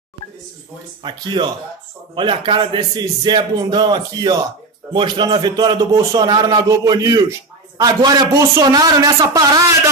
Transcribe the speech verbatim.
Aqui, ó. Olha a cara desse Zé Bundão aqui, ó. Mostrando a vitória do Bolsonaro na Globo News. Agora é Bolsonaro nessa parada!